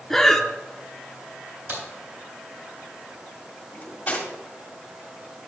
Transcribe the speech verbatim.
(no speech)